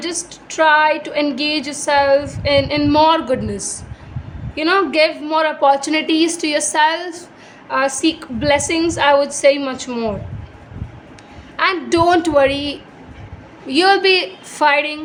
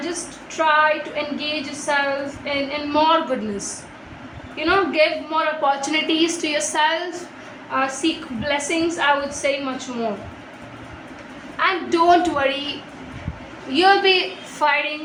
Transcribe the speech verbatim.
Just try to engage yourself in, in more goodness. You know, give more opportunities to yourself. Uh, seek blessings, I would say, much more. And don't worry, you'll be fighting